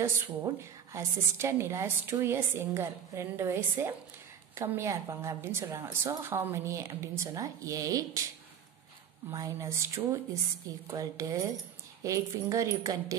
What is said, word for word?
years old. Her sister Nila is two years younger. ரெண்டு வயசு கம்மியா இருப்பாங்க அப்படினு சொல்றாங்க. So how many அப்படினு சொன்னா eight minus two is equal to eight finger you can take